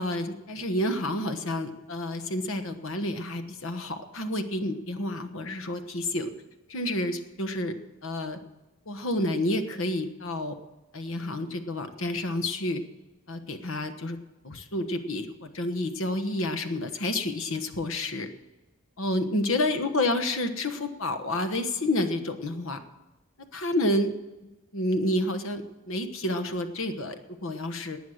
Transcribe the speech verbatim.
呃，但是银行好像，呃，现在的管理还比较好，它会给你电话或者是说提醒，甚至就是，呃，过后呢，你也可以到，呃，银行这个网站上去，呃，给他就是投诉这笔或争议交易呀什么的，采取一些措施。哦，你觉得如果要是支付宝啊、微信啊这种的话，那他们你你好像没提到说这个如果要是